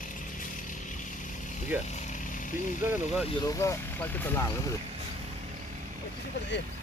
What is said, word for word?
이게 빈자가 너가 여러가 살짝 더 나은 거거든.